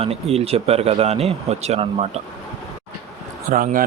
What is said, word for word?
అని వీళ్ళు చెప్పారు కదా అని వచ్చానన్నమాట. రాగానే